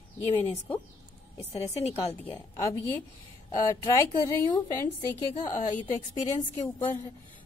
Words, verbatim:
ये मैंने इसको इस तरह से निकाल दिया है। अब ये ट्राई कर रही हूँ फ्रेंड्स, देखिएगा, ये तो एक्सपीरियंस के ऊपर